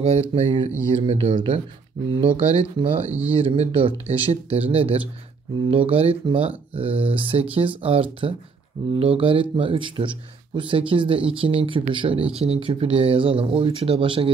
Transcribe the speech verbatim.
Logaritma yirmi dördü. Logaritma yirmi dört eşittir nedir? Logaritma sekiz artı logaritma üç'tür. Bu sekiz de iki'nin küpü. Şöyle iki'nin küpü diye yazalım. O üç'ü de başa